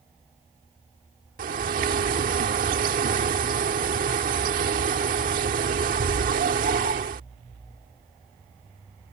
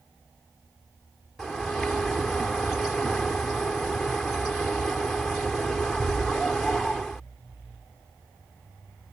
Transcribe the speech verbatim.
(no speech)